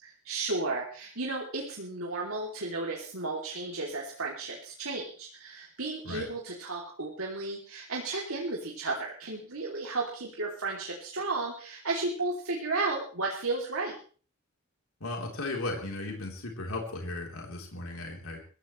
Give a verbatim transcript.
Sure. You know, it's normal to notice small changes as friendships change. Being Right. able to talk openly and check in with each other can really help keep your friendship strong as you both figure out what feels right. Well, I'll tell you what, you know, you've been super helpful here uh, this morning. I, I